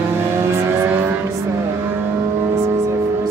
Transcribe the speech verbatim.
(no speech)